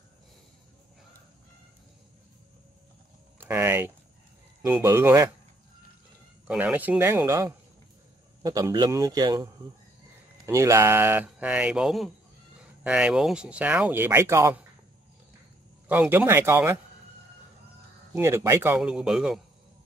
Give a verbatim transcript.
hai nuôi bự con ha, con nào nó xứng đáng con đó, nó tùm lum hết trơn, như là hai bốn hai bốn sáu vậy bảy con, con chấm hai con á, nghe được bảy con luôn bự không.